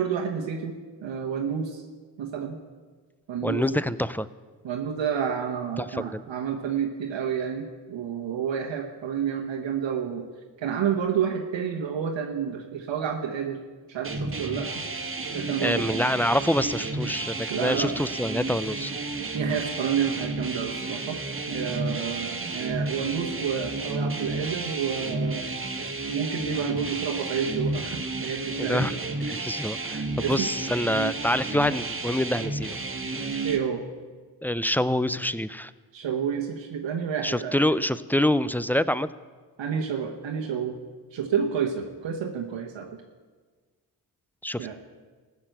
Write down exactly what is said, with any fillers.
برضه واحد نسيته، آه ونوس مثلا. والنوس ده كان ونوس تحفه. ونوس ده ع- تحفه كان بجد. عمل فيلم جديد قوي يعني، وهو يحيى الفخراني بيعمل حاجة جامدة. وكان عامل برضه واحد تاني اللي هو كان الخواجة عبد القادر، مش عارف شفته ولا لأ. ده كان برضه أم، لا انا اعرفه بس ما شفتوش، لكن لا انا لا، شفته ثلاثة ونص. يحيى الفخراني بيعمل حاجة جامدة الصراحة. آه، يعني ونوس وخواجة عبد القادر، وممكن دي بقى نقول تراب وحاجات دي حاجات كتير ده- قوي. طب بص اسمه استنى، تعالى في واحد مهم جدا هنسيبه. ايه هو؟ الشابو يوسف شريف. شابو يوسف شريف انهي واحد شفت بقى؟ له شفت له مسلسلات عامة. انهي شابو انهي شابو؟ شفت له قيصر، قيصر كان كويس على فكرة شفت يعني.